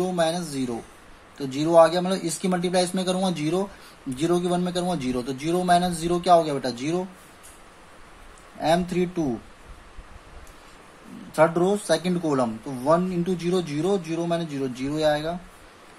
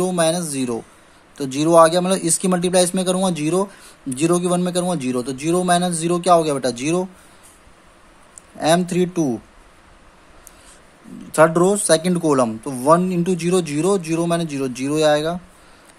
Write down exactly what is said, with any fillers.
To minus zero, तो zero आ गया, मतलब इसकी मल्टीप्लाई इसमें करूंगा जीरो, जीरो की वन में करूंगा जीरो, तो जीरो माइनस जीरो क्या हो गया बेटा zero. M three to third row second column, तो one into zero zero, zero minus zero zero आएगा।